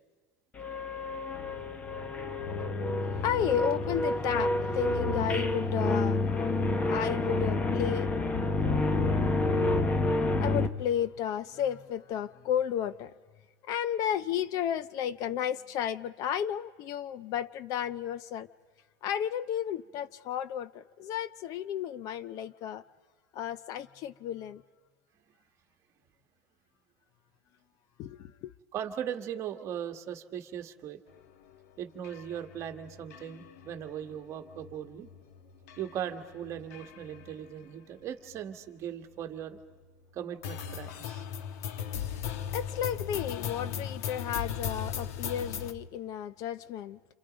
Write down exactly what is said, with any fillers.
I opened the tab thinking I would uh, I would uh, play I would play it uh, safe with uh, cold water. And the heater is like a nice try, but I know you better than yourself. I didn't even touch hot water, so it's reading my mind like a, a psychic villain. Confidence, you know, uh, suspicious to it. It knows you're planning something whenever you walk boldly. You can't fool an emotional intelligent heater. It sends guilt for your commitment crimes. It's like the water heater has a, a PhD in uh, judgment.